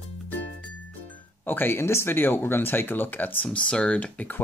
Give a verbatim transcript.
Okay, in this video we're going to take a look at some surd equations.